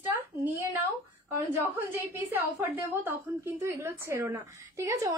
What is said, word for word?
নিয়ে নাও, কারণ যখন যেই পিসে অফার দেবো তখন কিন্তু এগুলো ছেড়ো না, ঠিক আছে।